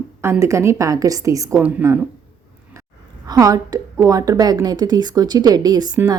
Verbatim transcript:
అందుకని ప్యాకెట్స్ తీసుకుంటున్నాను. Hot water బ్యాగ్ని అయితే తీసుకొచ్చి టెడ్డీ ఇస్తున్నాను.